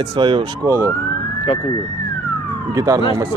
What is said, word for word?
Свою школу. Какую? Гитарного мастерства.